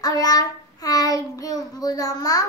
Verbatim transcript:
arar her gün bulamam.